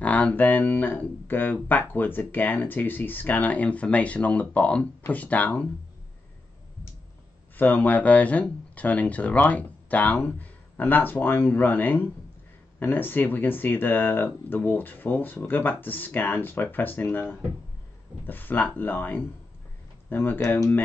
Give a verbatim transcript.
and then go backwards again until you see scanner information on the bottom. Push down, firmware version, turning to the right, down, and that's what I'm running. And let's see if we can see the the waterfall. So we'll go back to scan just by pressing the the flat line. Then we'll go